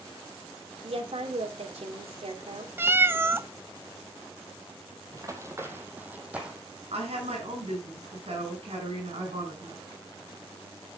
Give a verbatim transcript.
Stefan looked at Jimmy Scarecrow. I have my own business to settle with Katerina Ivanovna.